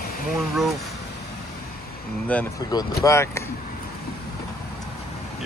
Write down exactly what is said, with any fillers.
moon roof. And then if we go in the back,